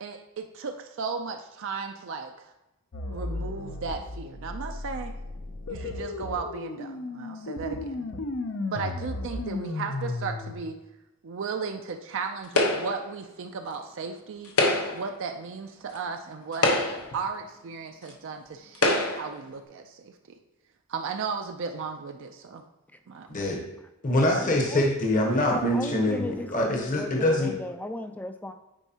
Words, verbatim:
And it, it took so much time to like remove that fear. Now, I'm not saying you should just go out being dumb. I'll say that again. But I do think that we have to start to be willing to challenge what we think about safety, what that means to us, and what our experience has done to shape how we look at safety. Um, I know I was a bit long-winded, so. My... Yeah. When I say safety, I'm not mentioning, uh, it's, it doesn't. I wanted to respond.